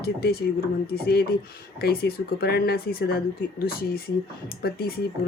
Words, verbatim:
चित्ते श्री गुरु मंती सेति, कैसे सुख प्रणना सी, सदा दुखी दुषी सी, पति सी